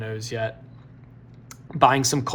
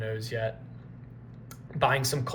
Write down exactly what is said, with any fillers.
knows yet. Buying some